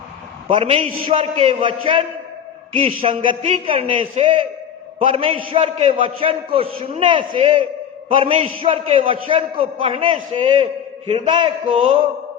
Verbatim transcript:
परमेश्वर के वचन की संगति करने से, परमेश्वर के वचन को सुनने से, परमेश्वर के वचन को पढ़ने से हृदय को